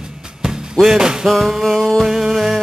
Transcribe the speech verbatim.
with a thunder wind.